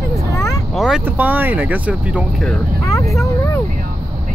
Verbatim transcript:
All right, then fine. I guess if you don't care. Absolutely.